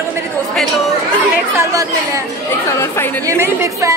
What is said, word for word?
मेरी दोस्त हेलो एक साल बाद मिले हैं एक साल बाद फाइनली ये मेरी बिग फैन